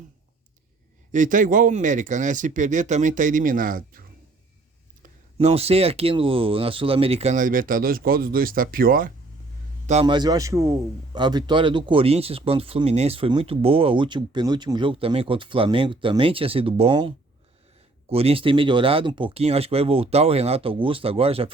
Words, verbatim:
Ele tá igual o América, né? Se perder também tá eliminado. Não sei aqui no, na Sul-Americana Libertadores qual dos dois está pior. Tá, mas eu acho que o, a vitória do Corinthians contra o Fluminense foi muito boa. O último, penúltimo jogo também contra o Flamengo também tinha sido bom. O Corinthians tem melhorado um pouquinho. Acho que vai voltar o Renato Augusto agora. Já